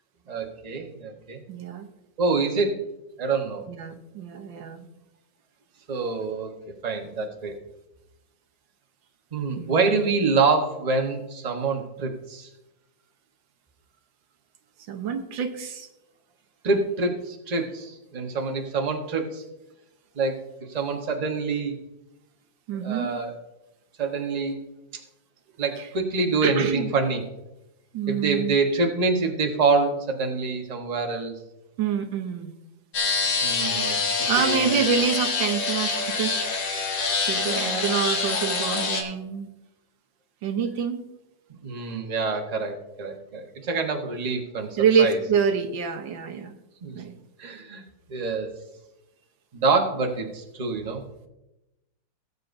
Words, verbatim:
Okay, okay. Yeah, Oh, is it? I don't know. yeah, yeah, yeah. So, okay, fine. That's great. Hmm. Why do we laugh when someone trips? Someone tricks. Trip, trips, trips. When someone, if someone trips, like if someone suddenly, Mm-hmm. uh, suddenly, like quickly do anything funny. If they if Mm. they trip means if they fall suddenly somewhere else. Mm-mm. Hmm. If Uh, maybe they release of tension or something. Children, you know, social bonding, anything. Mm, yeah, correct, correct, correct. It's a kind of relief and Relief surprise. theory. Yeah, yeah, yeah. Right. Yes. Dark, but it's true, you know.